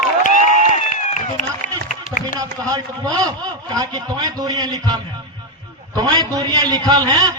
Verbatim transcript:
सफीना सहार तुम्हें दूरियां लिखल है तुम्हें दूरियां लिखल है